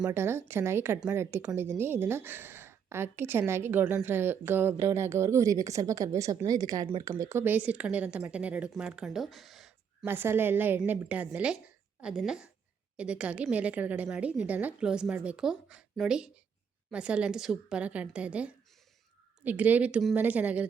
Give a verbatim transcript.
ಟೊಮೊಟೊನ ಚೆನ್ನಾಗಿ ಕಟ್ ಮಾಡಿ ಎತ್ತಿಕೊಂಡಿದ್ದೀನಿ. ಇದನ್ನು ಹಾಕಿ ಚೆನ್ನಾಗಿ ಗೋಲ್ಡನ್ ಫ್ರೈ ಗೋ ಬ್ರೌನ್ ಆಗೋವರೆಗೂ ಹುರಿಬೇಕು. ಸ್ವಲ್ಪ ಕರಿಬೇವು ಸೊಪ್ಪನ್ನ ಇದಕ್ಕೆ ಆ್ಯಡ್ ಮಾಡ್ಕೊಬೇಕು. ಬೇಯಿಸಿಟ್ಕೊಂಡಿರೋಂಥ ಮಟನ್ ಎರಡಕ್ಕೆ ಮಾಡ್ಕೊಂಡು ಮಸಾಲೆ ಎಲ್ಲ ಎಣ್ಣೆ ಬಿಟ್ಟಾದಮೇಲೆ ಅದನ್ನು ಇದಕ್ಕಾಗಿ ಮೇಲೆ ಕೆಳಗಡೆ ಮಾಡಿ ಲಿಡ್ಡನ್ನು ಕ್ಲೋಸ್ ಮಾಡಬೇಕು. ನೋಡಿ ಮಸಾಲೆ ಅಂತೂ ಸೂಪರಾಗಿ ಕಾಣ್ತಾ ಇದೆ. ಈ ಗ್ರೇವಿ ತುಂಬಾ ಚೆನ್ನಾಗಿರುತ್ತೆ.